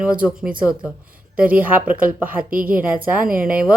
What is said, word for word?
व जोखमीचं होतं. तरी हा प्रकल्प हाती घेण्याचा निर्णय व